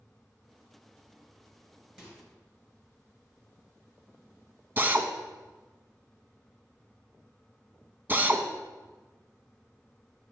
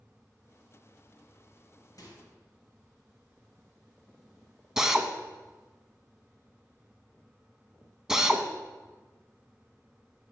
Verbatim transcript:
(no speech)